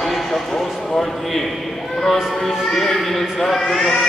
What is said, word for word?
Господи, просвещение лица Твоего